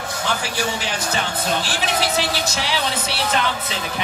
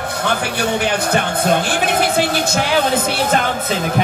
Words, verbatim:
I think you'll all be able to dance along, even if it's in your chair. I want to see you dancing, okay?